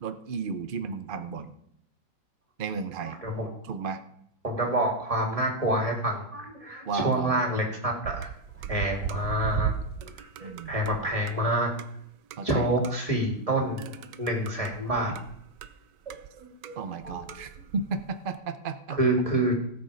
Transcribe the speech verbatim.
รถ อี ยู ที่มันพังบ่อยในเมืองไทยเดี๋ยวผมถูกไหมผมจะบอกความน่ากลัวให้ฟังช่วงล่างเล็กซัสอะแพงมากแพงแบบแพงมากโชคสี่ต้นหนึ่งแสนบาทโอ้ my god คือคือ